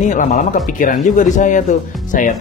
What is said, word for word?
Ini lama-lama kepikiran juga di saya tuh. Saya